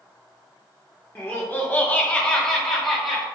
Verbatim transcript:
(no speech)